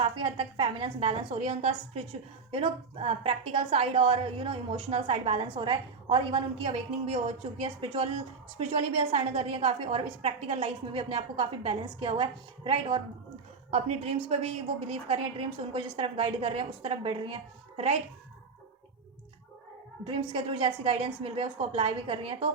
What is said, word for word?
काफ़ी हद तक फेमिनेंस बैलेंस हो रही है, उनका spiritual you know practical side और you know emotional side balance हो रहा है, और इवन उनकी अवेकनिंग भी हो चुकी है, स्पिरिचुअल स्पिरिचुअली भी असाइन कर रही है काफ़ी, और इस प्रैक्टिकल लाइफ में भी अपने आप को काफ़ी बैलेंस किया हुआ है, राइट। और अपनी ड्रीम्स पे भी वो बिलीव कर रही हैं, ड्रीम्स उनको जिस तरफ गाइड कर रहे हैं उस तरफ बढ़ रही हैं, राइट। ड्रीम्स के थ्रू जैसी गाइडेंस मिल रही है उसको अप्लाई भी कर रही हैं। तो